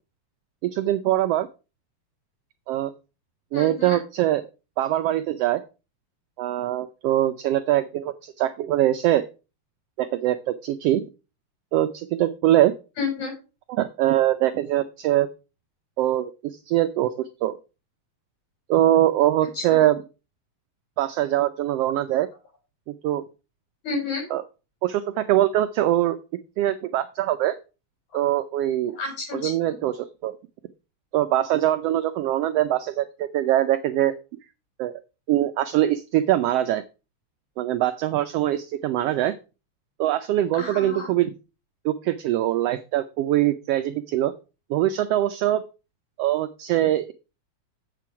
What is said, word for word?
কিছুদিন পর আবার আহ, হুম মেয়েটা হুম। হচ্ছে বাবার বাড়িতে যায়। আহ তো ছেলেটা একদিন হচ্ছে চাকরি করে এসে দেখে যে একটা চিঠি। তো চিঠিটা খুলে হুম হুম। আহ, দেখে যে হচ্ছে ওর স্ত্রী একটু অসুস্থ। তো ও হচ্ছে আচ্ছা। বাসায় যাওয়ার জন্য রওনা দেয়, কিন্তু হুম হুম। আহ, অসুস্থ থাকে বলতে হচ্ছে ওর স্ত্রী আর কি বাচ্চা হবে। তো ওই আচ্ছা ওর জন্য আচ্ছা। একটু অসুস্থ। তো বাসা যাওয়ার জন্য যখন রওনা দেয়, বাসে যেতে যেতে যায় দেখে যে আহ, উম, আসলে স্ত্রীটা মারা যায়, মানে বাচ্চা হওয়ার সময় স্ত্রীটা মারা যায়। তো আসলে গল্পটা কিন্তু আহা। খুবই দুঃখের ছিল, ওর লাইফটা খুবই ট্র্যাজেডি ছিল। ভবিষ্যতে অবশ্য ও হচ্ছে